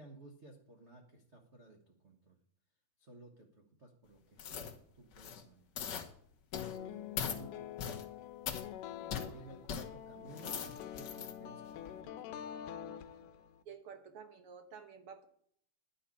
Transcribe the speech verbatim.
angustias por nada que está fuera de tu control. Solo te preocupas por lo que tú puedes manejar. Y el cuarto camino también va